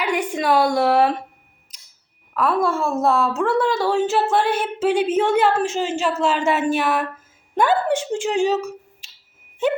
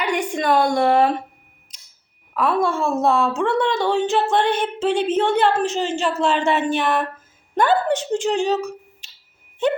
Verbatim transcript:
Neredesin oğlum? Allah Allah. Buralara da oyuncakları hep böyle bir yol yapmış oyuncaklardan ya. Ne yapmış bu çocuk? Hep